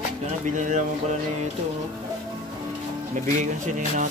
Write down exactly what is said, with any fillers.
Yan ang binili naman pala nito. Nabigay ko siya ng